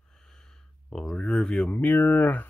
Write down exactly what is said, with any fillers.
We'll rear view mirror.